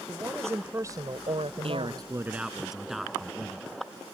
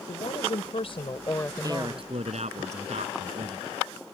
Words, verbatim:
One is impersonal or economic. Air exploded outwards and got from the